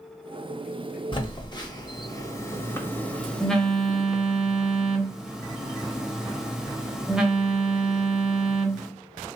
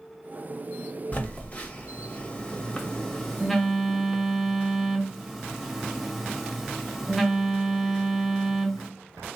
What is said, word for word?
(no speech)